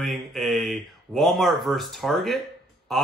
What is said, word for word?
a Walmart versus Target.